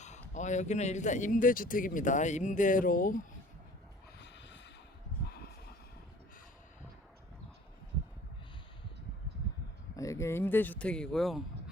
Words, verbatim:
어, 여기는 일단 임대주택입니다. 임대로 여기 임대주택이고요.